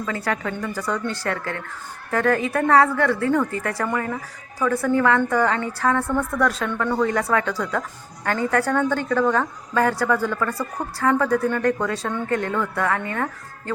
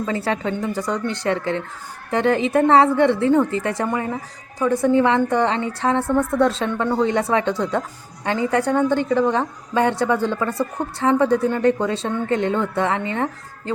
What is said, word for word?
लहानपणीच्या आठवणी तुमच्यासोबत मी शेअर करेन. तर इथं ना आज गर्दी नव्हती, त्याच्यामुळे ना थोडंसं निवांत आणि छान असं मस्त दर्शन पण होईल असं वाटत होतं. आणि त्याच्यानंतर इकडं बघा बाहेरच्या बाजूला पण असं खूप छान पद्धतीनं डेकोरेशन केलेलं होतं आणि ना